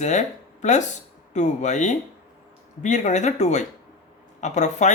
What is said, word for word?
z plus two y b இருக்க வேண்டியது two y அப்புறம் five